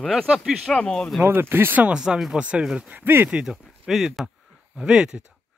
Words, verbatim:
Ne sad pišamo ovdje. Ovdje pišamo sami po sebi. Vidite to. Vidite to. Vidite to.